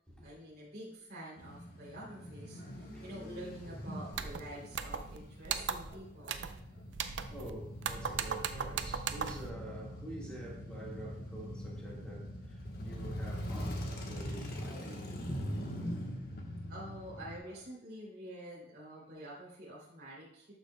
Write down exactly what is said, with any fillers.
I mean, a big fan of biographies, you know, learning about the lives of interesting people. Oh, that's a great choice. Who's, uh, who is a biographical subject that you have particularly fascinated? Oh, I recently read a biography of Marie Curie.